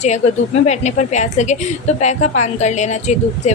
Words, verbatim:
चाहिए। अगर धूप में बैठने पर प्यास लगे तो पैर का पान कर लेना चाहिए धूप से।